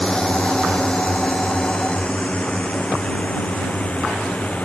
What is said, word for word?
(no speech)